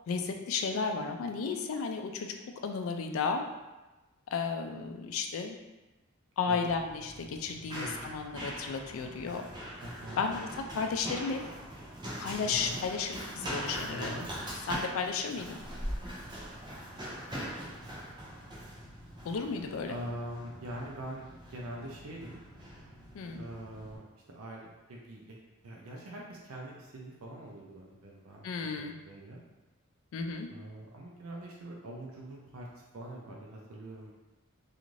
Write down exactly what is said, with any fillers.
Lezzetli şeyler var ama niyeyse, hani, o çocukluk anılarıyla, eee, işte, ailemle, işte, geçirdiğimiz zamanları hatırlatıyor diyor. Ben hatta kardeşlerimle paylaş paylaşırım böyle şeyleri. Sen de paylaşır mıydın? Olur muydu böyle? Amm, yani, ben genelde şeydim, Hımm. eee, işte, aile ya, bir e ya, gerçi herkes kendi istediği falan alıyordu ben be ben Hımm. küçüklüğümde. Hı hı. Eee, ama genelde, işte, böyle abur cubur partisi falan yapardık hatırlıyorum.